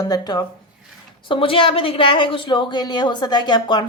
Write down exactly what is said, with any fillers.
on the top. So मुझे यहाँ पे दिख रहा है कुछ लोगों के लिए हो सकता है कि आप